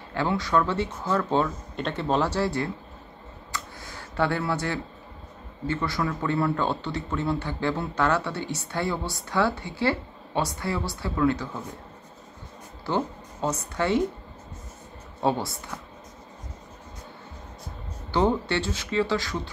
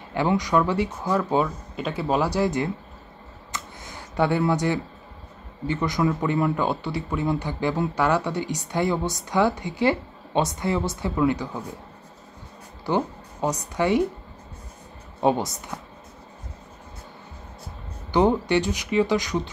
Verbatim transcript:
এবং সর্বাধিক হওয়ার পর এটাকে বলা যায় যে তাদের মাঝে বিকর্ষণের পরিমাণটা অত্যধিক পরিমাণ থাকবে এবং তারা তাদের স্থায়ী অবস্থা থেকে অস্থায়ী অবস্থায় পরিণত হবে। তো অস্থায়ী অবস্থা। তো তেজস্ক্রিয়তার সূত্র